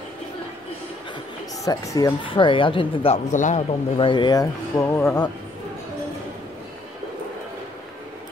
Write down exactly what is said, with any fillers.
Sexy and free. I didn't think that was allowed on the radio. Well, alright.